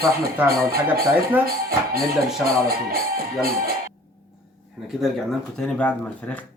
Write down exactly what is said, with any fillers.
الفحم بتاعنا والحاجه بتاعتنا هنبدا نشتغل على طول. يلا احنا كده رجعنا لكم تاني بعد ما الفراخ